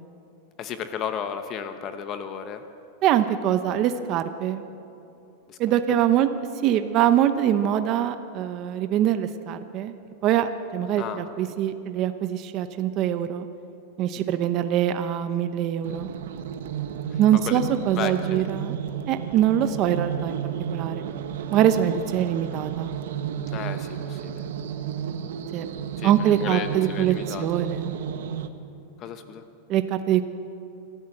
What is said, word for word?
Eh sì, perché l'oro alla fine non perde valore. Poi anche cosa? Le scarpe. Le Vedo che scarpe? va molt sì, va molto di moda, uhm, rivendere le scarpe, che poi a cioè magari te le Ah. acquisi le acquisisci a cento euro, finisci per venderle a mille euro. Non Ma so quelle su cosa vecchie? gira. Eh, non lo so in realtà in particolare. Magari sono edizione limitata. Eh sì, possibile. Sì, o Sì, anche perché le quelle carte di edizioni limitate collezione. Cosa scusa? Le carte di